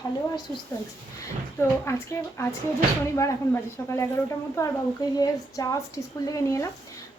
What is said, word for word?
ভালো আর সুস্থ আছে। তো আজকে আজকে হচ্ছে শনিবার, এখন বাজে সকাল এগারোটার মতো, আর বাবুকে যে জাস্ট স্কুল থেকে নিয়ে এলাম,